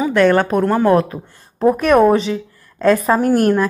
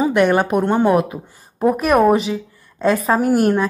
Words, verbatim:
dela por uma moto. Porque hoje essa menina